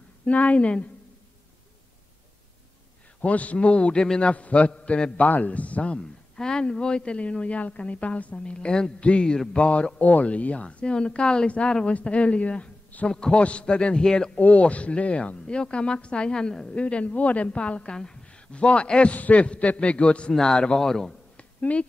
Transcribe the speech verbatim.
Nainen. Hon smorde mina fötter med balsam. Hän voiteli minun jalkani balsamilla. En dyrbar olja. Se on kallis arvoista öljyä. Som kostade en hel årslön. Joka maksaa ihan yhden vuoden palkan. Vad är syftet med Guds närvaro? Mik,